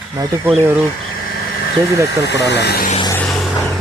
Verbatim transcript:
ನಾಟಿ ಕೋಳಿ ಅವರು ಕೆ ಜಿ ಲೆಕ್ಕದಲ್ಲಿ ಕೊಡಲ್ಲ.